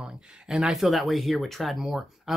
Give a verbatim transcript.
And I feel that way here with Tradd Moore.